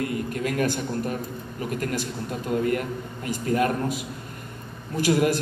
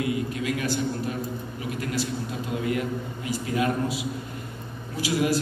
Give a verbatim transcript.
y que vengas a contar lo que tengas que contar todavía, a inspirarnos. Muchas gracias.